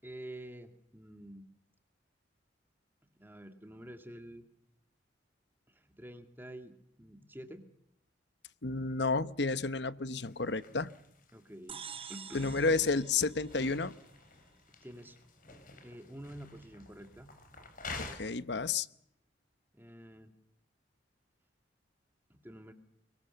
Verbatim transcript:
Eh, mm, a ver, tu número es el treinta y siete. No, tienes uno en la posición correcta. Ok. Tu número es el setenta y uno. Tienes eh, uno en la posición correcta. Ok, vas. Eh, tu número